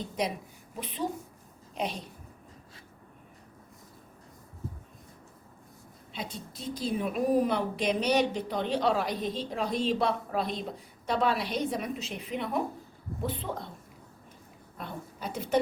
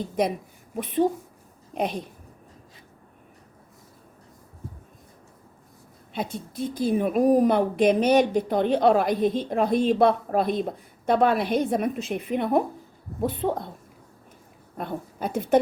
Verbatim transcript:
جدا. بصوا اهي هتديكي نعومه وجمال بطريقه رهيبه رهيبه. طبعا اهي زي ما انتم شايفين اهو، بصوا اهو اهو هتفضلي